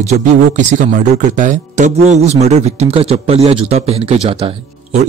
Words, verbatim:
जब भी वो किसी का मर्डर करता है तब वो उस मर्डर विक्टिम का चप्पल या जूता पहन के जाता है और